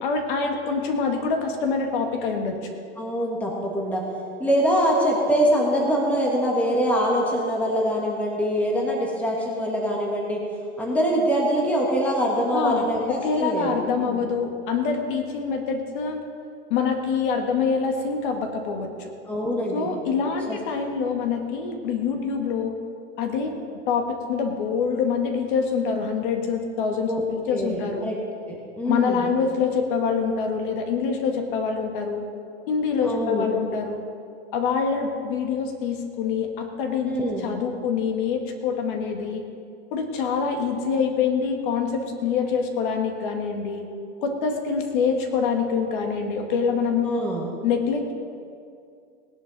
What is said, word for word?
ఆవిడ ఆయనకు కొంచెం అది కూడా కష్టమైన టాపిక్ అయ్యుండొచ్చు. అవును. తప్పకుండా. లేదా చెప్పే సందర్భంలో ఏదైనా వేరే ఆలోచనల వల్ల గానివ్వండి, ఏదైనా డిస్ట్రాక్షన్ వల్ల గానివ్వండి, అందరి విద్యార్థులకి ఒకేలాగా ఆ! అర్థమవ్వాలనే ఉద్దేశ్యం ఒకేలాగా లేదు. అర్థమవ్వదు. అందరి టీచింగ్ మెథడ్స్ మనకి అర్థమయ్యేలా సింక్ అవ్వకపోవచ్చు. సో, అవునండి. ఇలాంటి అసలు టైంలో మనకి ఇప్పుడు యూట్యూబ్‌లో అదే టాపిక్స్ మీద బోలెడు మంది టీచర్స్ ఉంటారు. Hundreds, thousands of okay. Teachers ఉంటారు. కరెక్టే. మన హ్మ్. లాంగ్వేజ్‌లో చెప్పేవాళ్ళుంటారు. లేదా ఇంగ్లీష్‌లో చెప్పేవాళ్ళుంటారు. హిందీలో అవును. చెప్పేవాళ్ళుంటారు. ఆహ్, వాళ్ళ వీడియోస్ తీసుకొని, అక్కడి నుంచి హ్మ్. చదువుకొని, నేర్చుకోవటం అనేది ఇప్పుడు చాలా ఈజీ అయిపోయింది. కాన్సెప్ట్స్ క్లియర్ చేసుకోవడానికి గానియండి, కొత్త స్కిల్స్ నేర్చుకోవడానికి కానియండి, ఒకవేళ మనము ఆ! నెగ్లెక్ట్